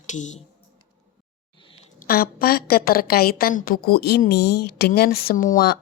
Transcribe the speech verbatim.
D. Apa keterkaitan buku ini dengan semua